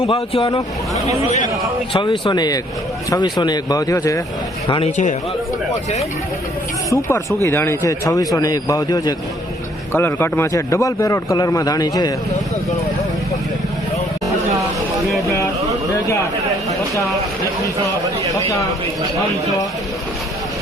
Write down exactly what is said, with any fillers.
શું ભાવ થયો આનો? છવ્વીસો ને એક છવ્વીસો ને એક ભાવ થયો છે. ધાણી છે સુપર સૂકી ધાણી છે. છવ્વીસો ને એક ભાવ થયો છે. કલર કટમાં છે. ડબલ પેરોટ કલરમાં ધાણી છે.